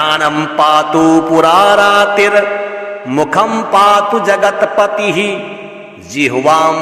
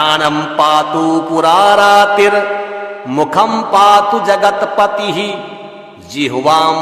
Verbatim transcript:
ज्ञानं पातु पुरारातिर्मुखं पातु जगत्पतिः जिह्वां